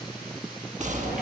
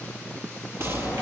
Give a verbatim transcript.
(no speech)